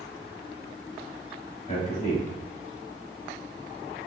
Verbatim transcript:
Grazie.